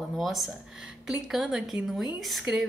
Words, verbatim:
Nossa, clicando aqui no inscrever